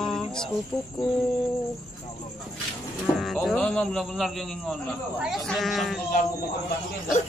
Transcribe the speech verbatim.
sepupuku. Nah, oh, memang benar-benar yang ingon lah.